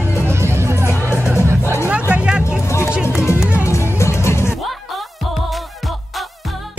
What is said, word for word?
Много ярких впечатлений.